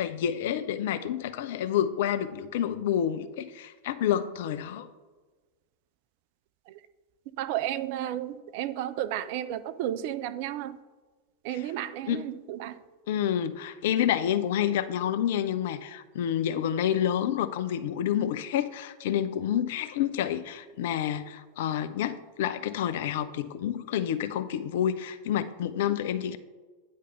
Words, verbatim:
là dễ để mà chúng ta có thể vượt qua được những cái nỗi buồn, những cái áp lực thời đó. Mà hồi em em có tụi bạn em là có thường xuyên gặp nhau không? Em với bạn em ừ. tụi bạn. Ừ, em với bạn em cũng hay gặp nhau lắm nha, nhưng mà um, dạo gần đây lớn rồi, công việc mỗi đứa mỗi khác cho nên cũng khác lắm chị. Mà uh, nhắc lại cái thời đại học thì cũng rất là nhiều cái câu chuyện vui, nhưng mà một năm tụi em chỉ